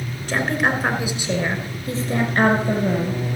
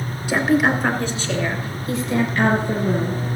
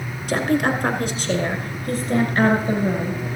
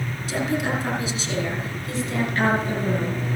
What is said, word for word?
Jumping up from his chair, he stepped out of the room.